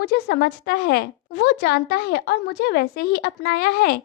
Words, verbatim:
मुझे समझता है, वो जानता है और मुझे वैसे ही अपनाया है